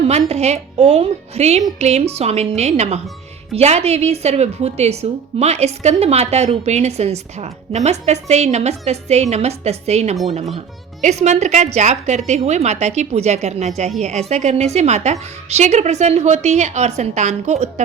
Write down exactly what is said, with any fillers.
मंत्र है ओम ह्रीम क्लीम स्वामिन्ये नमः। या देवी सर्वभूतेषु मां स्कंद माता रूपेण संस्था नमस्तस्यै नमस्तस्यै नमस्तस्यै नमो नमः। इस मंत्र का जाप करते हुए माता की पूजा करना चाहिए। ऐसा करने से माता शीघ्र प्रसन्न होती है और संतान को उत्तम